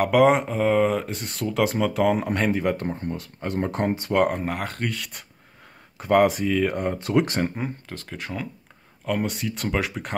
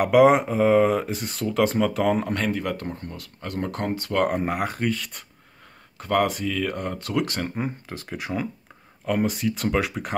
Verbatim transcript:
aber äh, es ist so, dass man dann am Handy weitermachen muss. Also man kann zwar eine Nachricht quasi äh, zurücksenden, das geht schon, aber man sieht zum Beispiel keine